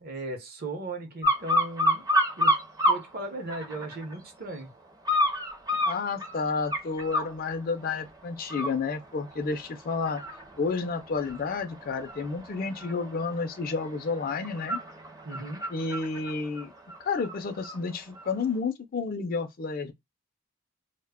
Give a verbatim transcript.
É, Sonic, então eu vou te falar a verdade, eu achei muito estranho. Ah, tá. Tu era mais do- da época antiga, né? Porque deixa eu te falar, hoje na atualidade, cara, tem muita gente jogando esses jogos online, né? Uhum. E, cara, o pessoal tá se identificando muito com o League of Legends.